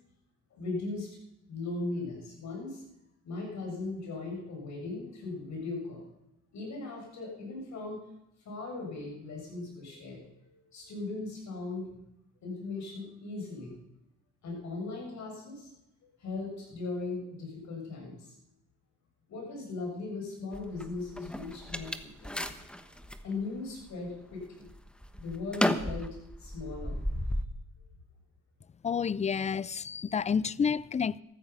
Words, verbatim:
reduced loneliness. Once, my cousin joined a wedding through video call. Even after, even from far away, blessings were shared. Students found information easily, and online classes helped during difficult times. What was lovely was small businesses reached more people, and news spread quickly. The world felt smaller. Oh, yes, the internet connect